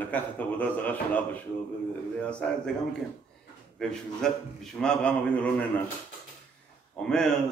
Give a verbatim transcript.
לקחת עבודה זרה של אבא שלו, ועשה את זה גם כן. ובשביל מה אברהם אבינו לא נענש? אומר